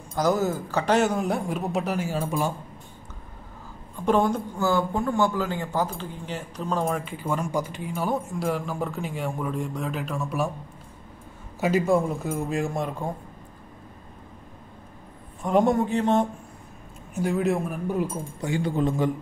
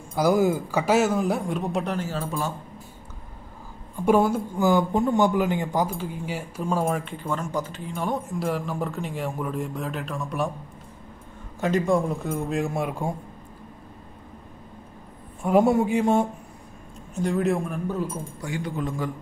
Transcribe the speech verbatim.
அதாவது கட்டாயம் எதுவும் இல்லை, விருப்பப்பட்டால் நீங்கள் அனுப்பலாம். அப்புறம் வந்து பொண்ணு மாப்பிள்ளை நீங்கள் பார்த்துட்ருக்கீங்க, திருமண வாழ்க்கைக்கு வரன்னு பார்த்துட்ருக்கீங்கனாலும் இந்த நம்பருக்கு நீங்கள் உங்களுடைய பயோடேட்டா அனுப்பலாம். கண்டிப்பாக உங்களுக்கு உபயோகமாக இருக்கும். ரொம்ப முக்கியமாக இந்த வீடியோ உங்கள் நண்பர்களுக்கும் பகிர்ந்து கொள்ளுங்கள்.